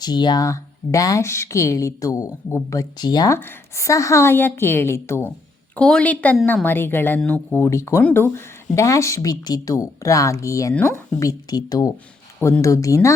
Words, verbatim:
ಗುಬ್ಬಚ್ಚಿಯ dash ಕೇಳಿತು. ಗುಬ್ಬಚ್ಚಿಯ ಸಹಾಯ ಕೇಳಿತು. ಕೋಳಿ ತನ್ನ ಮರಿಗಳನ್ನು ಕೂಡಿಕೊಂಡು ಡ್ಯಾಶ್ ಬಿತ್ತಿತು, ರಾಗಿಯನ್ನು ಬಿತ್ತಿತು. ಒಂದು ದಿನ